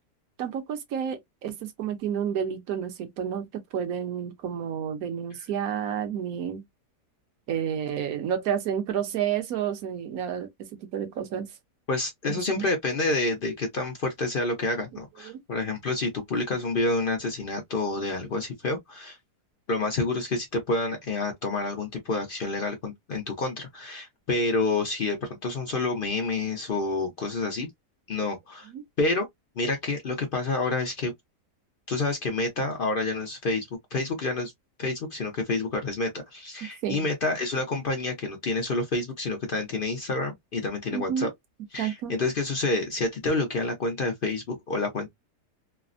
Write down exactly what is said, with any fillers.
Tampoco es que estés cometiendo un delito, ¿no es cierto? No te pueden como denunciar, ni eh, no te hacen procesos, ni nada, ese tipo de cosas. Pues eso siempre depende de, de qué tan fuerte sea lo que hagas, ¿no? Ujú. Por ejemplo, si tú publicas un video de un asesinato o de algo así feo, lo más seguro es que sí te puedan eh, a tomar algún tipo de acción legal con- en tu contra. Pero si de pronto son solo memes o cosas así, no. Pero mira que lo que pasa ahora es que tú sabes que Meta ahora ya no es Facebook. Facebook ya no es Facebook, sino que Facebook ahora es Meta. Y Sí. Meta es una compañía que no tiene solo Facebook, sino que también tiene Instagram y también tiene Ujú. WhatsApp. Exacto. Entonces, ¿qué sucede? Si a ti te bloquean la cuenta de Facebook o la cuenta